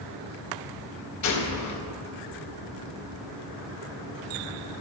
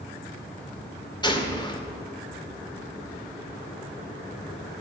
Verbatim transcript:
(no speech)